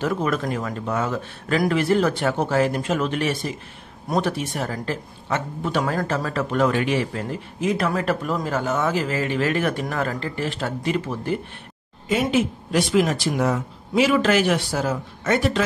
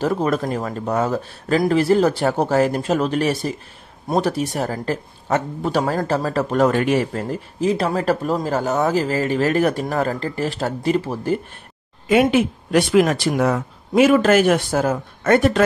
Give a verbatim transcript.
వరకు ఉడకనివ్వండి బాగా. రెండు విజిల్లు వచ్చాక ఒక ఐదు నిమిషాలు వదిలేసి మూత తీసారంటే అద్భుతమైన టమాటా పులావ్ రెడీ అయిపోయింది. ఈ టమాటా పులావ్ మీరు అలాగే వేడి వేడిగా తిన్నారంటే టేస్ట్ అద్దిరిపోద్ది. ఏంటి రెసిపీ నచ్చిందా? మీరు ట్రై చేస్తారా? అయితే ట్రై